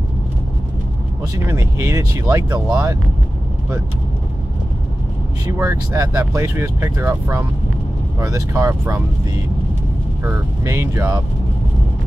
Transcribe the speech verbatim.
well, she didn't really hate it. She liked it a lot, but she works at that place we just picked her up from, or this car up from, the her main job.